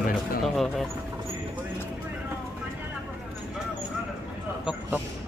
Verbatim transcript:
떡떡 떡떡